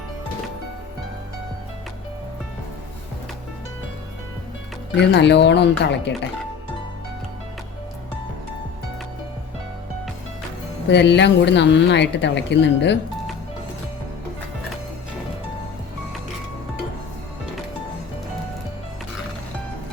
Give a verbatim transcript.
ഇത് നല്ലോണം ഒന്ന് തിളയ്ക്കട്ടെ. അപ്പോൾ ഇതെല്ലാം കൂടി നന്നായിട്ട് തിളയ്ക്കുന്നുണ്ട്.